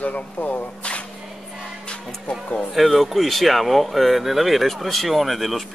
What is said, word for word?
Un po', un po' cosa. Allora, qui siamo eh, nella vera espressione dello spirito.